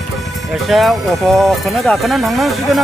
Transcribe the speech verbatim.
एसे अट'खौनो गाखोनानै थांनांसिगोन